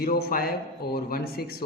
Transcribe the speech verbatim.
zero five और one six